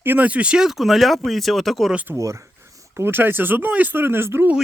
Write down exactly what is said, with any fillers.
І на цю сітку наляпується отако роствор. Получається, з одної сторони, з другої.